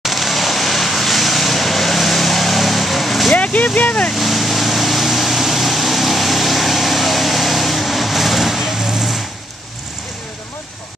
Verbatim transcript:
Yeah, keep giving.